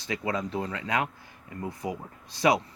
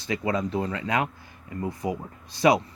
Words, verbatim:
stick what I'm doing right now and move forward. So